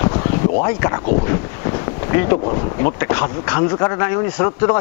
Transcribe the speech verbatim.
弱いからこういいとこ持って感づかれないようにするっていうのが